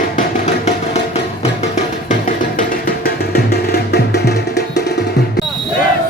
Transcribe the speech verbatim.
Yes!